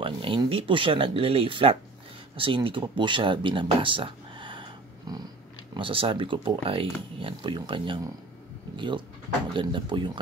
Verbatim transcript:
Hindi po siya nagle-lay flat kasi hindi ko pa po siya binabasa. Masasabi ko po ay yan po yung kanyang gilt. Maganda po yung